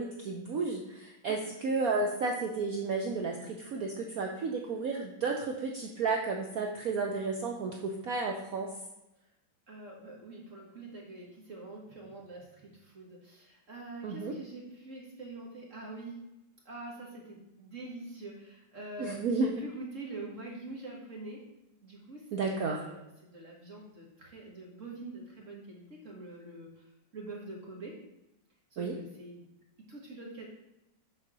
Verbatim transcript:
qui bouge. Est-ce que, heu, ça c'était j'imagine de la street food, est-ce que tu as pu découvrir d'autres petits plats comme ça très intéressants qu'on trouve pas en France? Heu, bah, oui, pour le coup, les takoyaki, c'est vraiment purement de la street food. Heu, Mmh qu'est-ce que mh. j'ai pu expérimenter? Ah oui, ah ça c'était délicieux. Heu, j'ai pu goûter le wagyu japonais. Du coup, c'est, D'accord. heu, c'est de la viande de très de bovine de très bonne qualité comme le le le bœuf de Kobe, sauf que Oui. c'est toute une autre cat